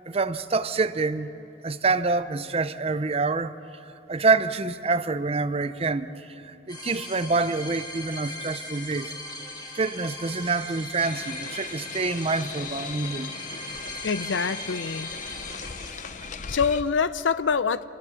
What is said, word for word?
If I'm stuck sitting, I stand up and stretch every hour. I try to choose effort whenever I can. It keeps my body awake even on stressful days. Fitness doesn't have to be fancy. The trick is staying mindful while moving. Exactly. So let's talk about what